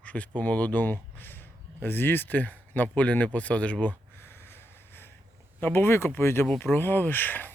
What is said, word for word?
щось по-молодому з'їсти. На полі не посадиш, бо або викопають, або прогавиш.